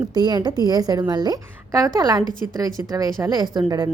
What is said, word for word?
తీ అంటే తీసేసాడు మళ్ళీ. కాకపోతే అలాంటి చిత్ర విచిత్ర వేషాలు వేస్తుంటాడు.